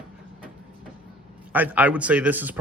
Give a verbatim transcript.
I, I would say this is